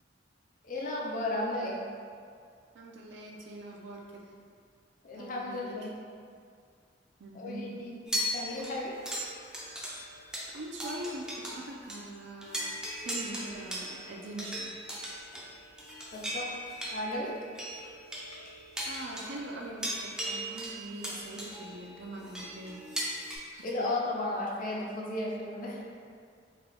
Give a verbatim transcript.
ايه الاخبار؟ عامله ايه؟ الحمد لله. انتي ايه الاخبار كده؟ الحمد طمني عليكي. لله. قولي مهم. لي، كنت بتعملي حاجه؟ كنت شويه بتفرج على فيلم كده قديم شويه. طب تحفة. عجبك؟ اه حلو قوي، بس كان عامل منير صعيدي في الجامعه الامريكيه. ايه ده؟ اه طبعا عارفاه، ده فظيع الفيلم ده.